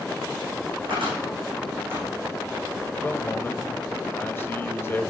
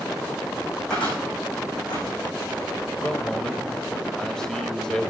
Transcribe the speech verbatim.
One moment. I see you there.